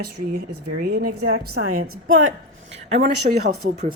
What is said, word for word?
Chemistry is very inexact science, but I want to show you how foolproof